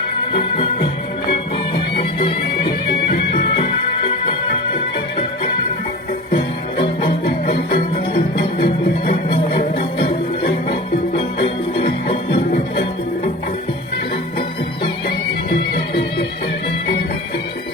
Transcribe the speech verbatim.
(no speech)